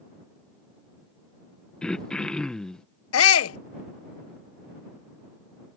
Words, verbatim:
Hey!